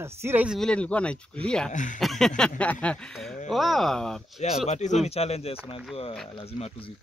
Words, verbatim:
Si rahisi vile nilikuwa naichukulia. Wow. Yeah, so, but hizo ni challenges unajua lazima tuzi